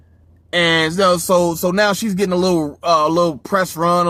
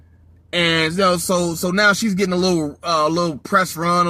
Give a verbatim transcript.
And so, so, so now she's getting a little, uh, a little press run,